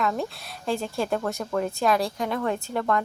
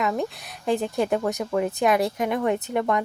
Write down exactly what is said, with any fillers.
আমি এই যে খেতে বসে পড়েছি। আর এখানে হয়েছিল